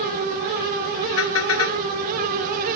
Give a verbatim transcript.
(no speech)